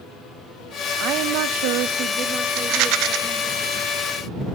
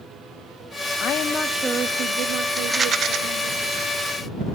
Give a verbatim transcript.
I am not sure if he did not say he was